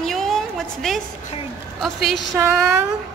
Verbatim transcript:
Yung, what's this? Official